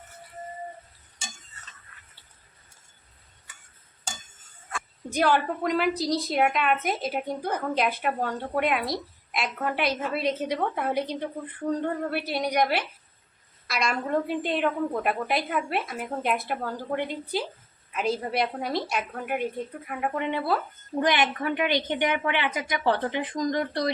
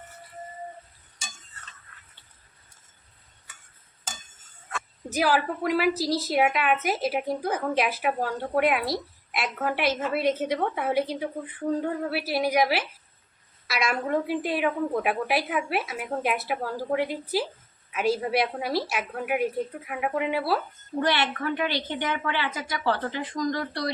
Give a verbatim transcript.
যে অল্প পরিমাণ চিনি শিরাটা আছে এটা কিন্তু এখন গ্যাসটা বন্ধ করে আমি এক ঘন্টা এইভাবেই রেখে দেবো, তাহলে কিন্তু খুব সুন্দরভাবে টেনে যাবে আর আমগুলো কিন্তু এইরকম গোটা গোটাই থাকবে। আমি এখন গ্যাসটা বন্ধ করে দিচ্ছি আর এইভাবে এখন আমি এক ঘন্টা রেখে একটু ঠান্ডা করে নেব। পুরো এক ঘন্টা রেখে দেওয়ার পরে আচারটা কতটা সুন্দর তৈরি